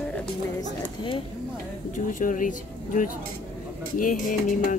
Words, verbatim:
अभी मेरे साथ है जूज और रिज। जूज ये है नीमा